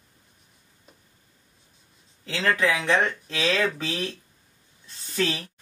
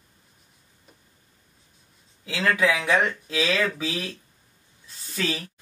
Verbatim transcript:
In a triangle A B C,